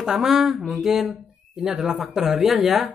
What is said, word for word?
Pertama, mungkin ini adalah faktor harian ya.